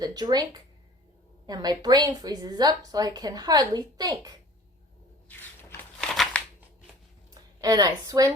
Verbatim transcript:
the drink, and my brain freezes up so I can hardly think. And I swim